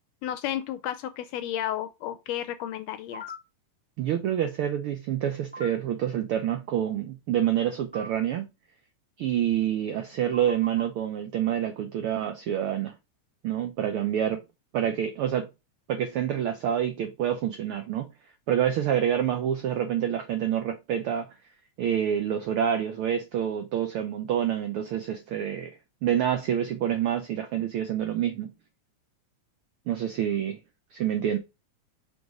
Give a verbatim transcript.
No sé en tu caso qué sería o, o qué recomendarías. Yo creo que hacer distintas este, rutas alternas con, de manera subterránea y hacerlo de mano con el tema de la cultura ciudadana, ¿no? Para cambiar, para que, o sea, para que esté entrelazado y que pueda funcionar, ¿no? Porque a veces agregar más buses, de repente la gente no respeta eh, los horarios o esto, todos se amontonan, entonces este, de nada sirve si pones más y la gente sigue haciendo lo mismo. No sé si, si me entiendes.